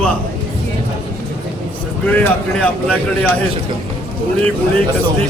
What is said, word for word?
सगळे आकडे आपल्याकडे आहेत. कुणी कुणी कसली